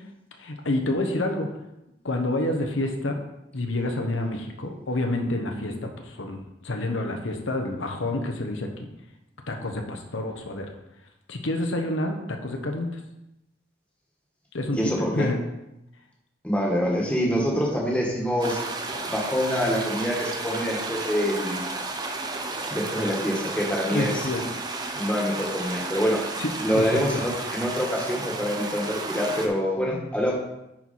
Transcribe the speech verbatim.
Y te voy a decir algo, cuando vayas de fiesta y llegas a venir a México, obviamente en la fiesta, pues son, saliendo de la fiesta, el bajón que se dice aquí, tacos de pastor o suadero. Si quieres desayunar, tacos de carnitas. Es un ¿Y eso por qué? Vale, vale. Sí, nosotros también le decimos bajona a la comida que se come después de, después de la fiesta, que para mí es no hay mejor comida. Pero bueno, sí, lo daremos en, otro, en otra ocasión, porque ahora me tengo que retirar. Pero bueno, hablamos.